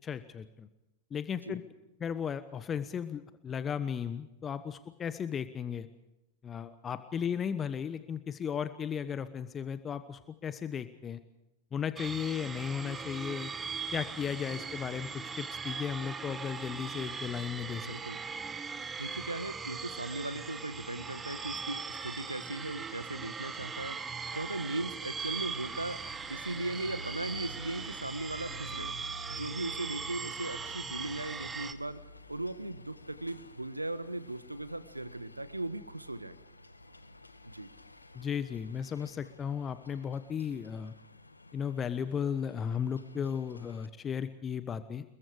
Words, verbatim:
अच्छा, अच्छा, अच्छा। लेकिन फिर अगर वो ऑफ़ेंसिव लगा मीम तो आप उसको कैसे देखेंगे? अ, आपके लिए नहीं भले ही लेकिन किसी और के लिए अगर ऑफ़ेंसिव है तो आप उसको कैसे देखते हैं? होना चाहिए या नहीं होना चाहिए? क्या किया जाए इसके बारे में कुछ टिप्स दीजिए हम लोग को अगर जल्दी से एक दो लाइन में दे सकें? देखिए, क्या होता है ना कि समय के साथ ये चीज़ें बदलती रहती हैं। जैसे कि अभी के जो समय है, यहाँ पे मीम्स एक्चुअली ज़्यादा इसी के लिए बनते हैं कि जो भी सामने वाला हँसे, जो भी उसे देख के उसको हँसी फील आए एक बार और वो अपनी दुःख तकलीफ़ भूल जाए और अपने दोस्तों के साथ शेयर करे ताकि वो भी खुश हो जाएँ। जी। जी, जी, मैं समझ सकता हूँ आपने बहुत ही अ, यू नो वैल्यूएबल हम लोग को अ, शेयर की बातें।